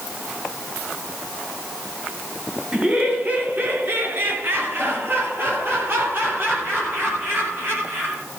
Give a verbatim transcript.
(no speech)